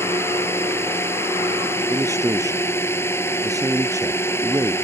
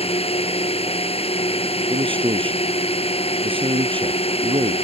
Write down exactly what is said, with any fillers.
Illustration. The same check. Rate.